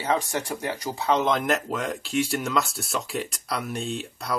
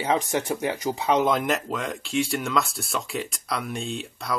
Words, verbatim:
how to set up the actual power line network used in the master socket and the power